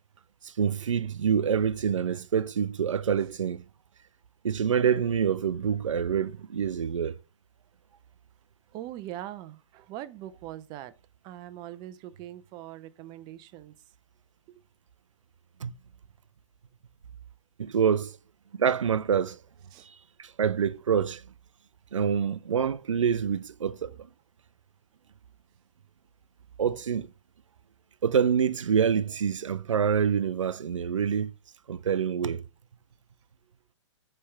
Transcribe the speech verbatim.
spoon feed you everything and expect you to actually think. It reminded me of a book I read years ago. Oh, yeah. What book was that? I am always looking for recommendations. It was Dark Matters by Blake Crouch, and one plays with alter- altern- alternate realities and parallel universe in a really compelling way.